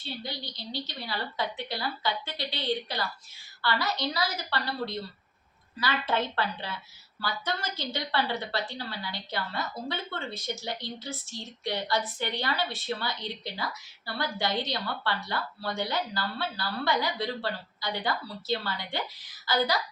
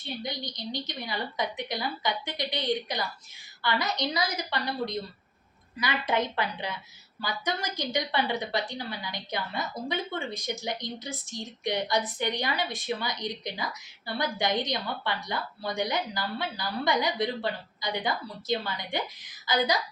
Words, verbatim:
விஷயங்கள் நீ என்னைக்கு வேணாலும் கத்துக்கலாம், கத்துக்கிட்டே இருக்கலாம். ஆனா என்னால் இது பண்ண முடியும், நான் ட்ரை பண்றேன். மற்றவங்க கிண்டல் பண்றதை பத்தி நம்ம நினைக்காம உங்களுக்கு ஒரு விஷயத்துல இன்ட்ரெஸ்ட் இருக்கு, அது சரியான விஷயமா இருக்குன்னா நம்ம தைரியமா பண்ணலாம். முதல்ல நம்ம நம்மள விரும்பணும், அதுதான் முக்கியமானது. அதுதான்